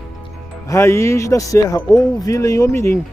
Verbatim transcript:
Raiz da Serra ou Vila Inhomirim.